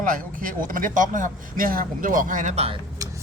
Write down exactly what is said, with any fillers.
เท่าไหร่โอเคโอ้แต่มันได้ต็อกนะครับเนี่ยฮะผมจะบอกให้นะต่าย